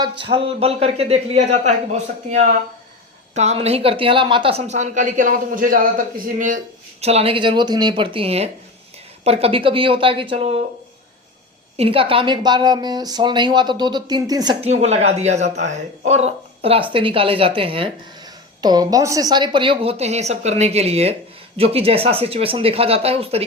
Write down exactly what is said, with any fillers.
छल बल करके देख लिया जाता है कि बहुत शक्तियाँ काम नहीं करती हैं। माता शमशान काली के अलावा तो मुझे ज़्यादातर किसी में चलाने की ज़रूरत ही नहीं पड़ती है, पर कभी कभी ये होता है कि चलो इनका काम एक बार में सॉल्व नहीं हुआ तो दो दो तीन तीन शक्तियों को लगा दिया जाता है और रास्ते निकाले जाते हैं। तो बहुत से सारे प्रयोग होते हैं ये सब करने के लिए, जो कि जैसा सिचुएशन देखा जाता है उस तरीके